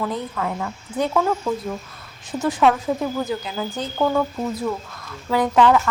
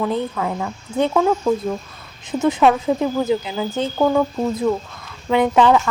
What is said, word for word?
মনেই হয় না। যে কোনো পুজো, শুধু সরস্বতী পুজো কেন, যে কোনো পুজো মানে তার